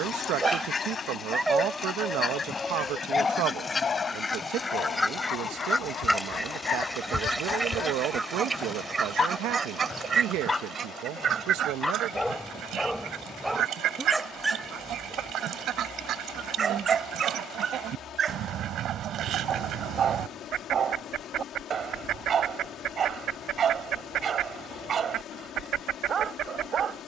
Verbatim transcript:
instructor to keep from her all further knowledge of poverty and trouble, and particularly to instill into her mind the fact that there was really in the world a great deal of pleasure and happiness. See here, good people, this will never be...